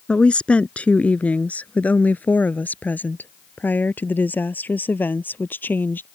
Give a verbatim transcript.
But we spent two evenings with only four of us present, prior to the disastrous events which changed